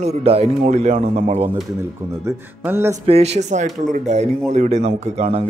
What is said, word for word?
ഒരു ഡൈനിങ് ഹാളിലാണ് നമ്മൾ വന്നെത്തി നിൽക്കുന്നത്. നല്ല സ്പേഷ്യസ് ആയിട്ടുള്ളൊരു ഡൈനിങ് ഹാൾ ഇവിടെ നമുക്ക് കാണാൻ